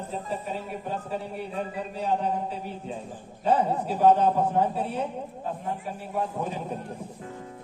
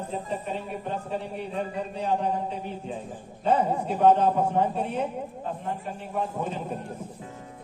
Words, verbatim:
जब तक करेंगे ब्रश करेंगे इधर उधर में आधा घंटे बीत जाएगा ना। इसके बाद आप स्नान करिए, स्नान करने के बाद भोजन करिए।